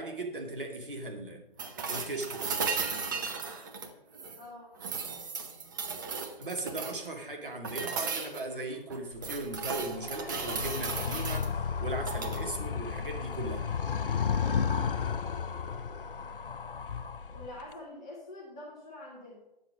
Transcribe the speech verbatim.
عادي جدا تلاقي فيها الكشك. بس ده اشهر حاجه عندنا. عندنا بقى زيكم الفطير المكون المشلتت والجبنه القديمه والعسل الاسود والحاجات دي كلها. والعسل الاسود ده مشهور عندنا.